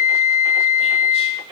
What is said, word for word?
(no speech)